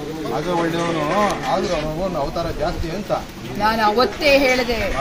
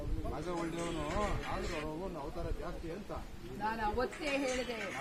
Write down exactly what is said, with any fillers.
ಆಗ ಒಳ್ಳೆಯವನು ಆದ್ರೂ ಅವನ ಅವತಾರ ಜಾಸ್ತಿ ಅಂತ ನಾನು ಅವತ್ತೇ ಹೇಳಿದೆ.